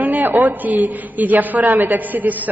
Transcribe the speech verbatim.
είναι ότι η διαφορά μεταξύ της